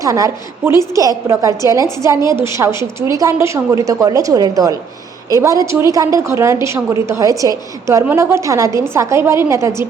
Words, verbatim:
থানার পুলিশকে এক প্রকার চ্যালেঞ্জ জানিয়ে দুঃসাহসিক চুরিকাণ্ড সংঘটিত করল চোরের দল। এবারে চুরিকাণ্ডের ঘটনাটি সংঘটিত হয়েছে ধর্মনগর থানাধীন সাকাইবাড়ির নেতাজি